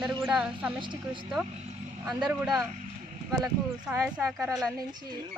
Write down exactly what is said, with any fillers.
అందరూ కూడా సమిష్టి కృషితో అందరూ కూడా వాళ్ళకు సహాయ సహకారాలు అందించి